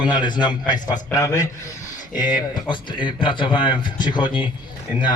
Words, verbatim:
Doskonale znam Państwa sprawy. Pracowałem w przychodni na